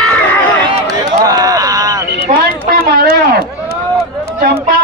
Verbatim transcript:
point पे मारे हो चंपा